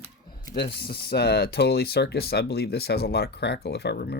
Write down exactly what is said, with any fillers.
This is uh, Totally Circus. I believe this has a lot of crackle, if I remember.